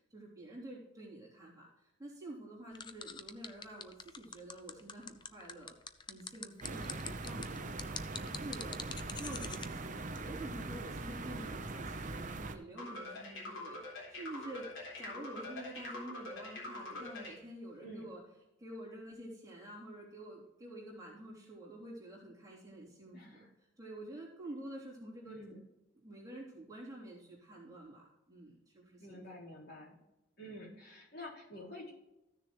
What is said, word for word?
就是别人对对你的看法。那幸福的话，就是由内而外，我自己觉得我现在很快乐，很幸福，很放松。这个过程，我只是说我现在也没有什么压力，甚至假如我现在大中国流浪汉，那每天有人给我给我扔一些钱啊，或者给我给我一个馒头吃，我都会觉得很开心、很幸福。对，我觉得更多的是从这个主每个人主观上面去判断吧，嗯，是不是幸福？明白明白。嗯，那你会